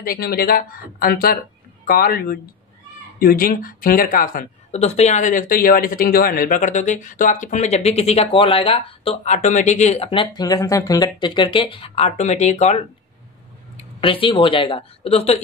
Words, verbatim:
देखने मिलेगा answer call using finger का ऑप्शन। तो दोस्तों यहाँ से देखते हो ये वाली सेटिंग जो है निर्भर कर दोगे, तो आपके फ़ोन में जब भी किसी का कॉल आएगा तो ऑटोमेटिक अपने फिंगर सेंसर फिंगर टच करके ऑटोमेटिक कॉल रिसीव हो जाएगा। तो दोस्तों